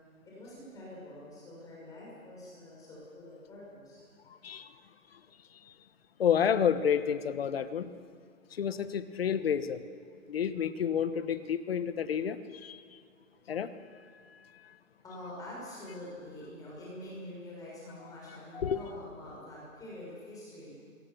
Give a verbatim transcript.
It was incredible. So her life was uh, so full of purpose. Oh, I have heard great things about that one. She was such a trailblazer. Did it make you want to dig deeper into that area? Era? Oh, absolutely. You know, it made me realize how much I don't know about that period of history.